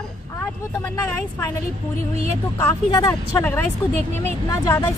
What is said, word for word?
आज वो तमन्ना guys finally पूरी हुई है, तो काफ़ी ज़्यादा अच्छा लग रहा है इसको देखने में। इतना ज़्यादा